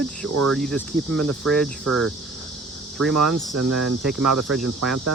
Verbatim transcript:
Or do you just keep them in the fridge for three months and then take them out of the fridge and plant them?